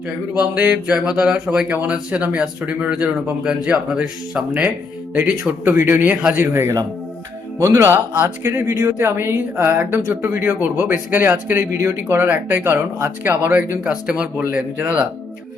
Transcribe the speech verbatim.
জয় গুরু বামদেব, জয় মাতারা। সবাই কেমন আছেন? আমি অ্যাস্ট্রোনিউমেরোলজার অনুপম গাঞ্জি আপনাদের সামনে একটি ছোট্ট ভিডিও নিয়ে হাজির হয়ে গেলাম। বন্ধুরা, আজকের এই ভিডিওতে আমি একদম ছোট্ট ভিডিও করব। বেসিক্যালি আজকের এই ভিডিওটি করার একটাই কারণ, আজকে আবারও একজন কাস্টমার বললেন যে দাদা